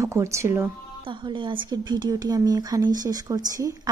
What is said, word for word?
করছিল। তাহলে আজকের ভিডিওটি আমি এখানেই শেষ করছি।